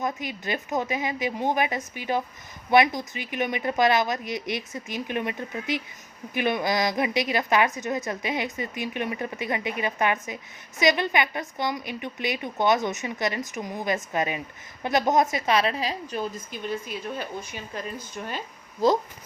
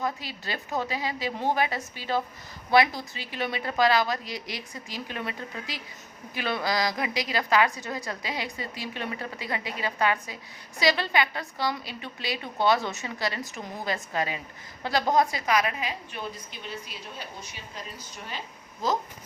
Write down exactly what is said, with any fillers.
बहुत ही ड्रिफ्ट होते हैं। They move at a speed of one two three kilometre per hour. ये एक से तीन किलोमीटर प्रति किलो घंटे की रफ्तार से जो है चलते हैं, एक से तीन किलोमीटर प्रति घंटे की रफ्तार से। Several factors come into play to cause ocean currents to move as current. मतलब बहुत से कारण हैं जो जिसकी वजह से ये जो है ओशियन करेंट्स जो है वो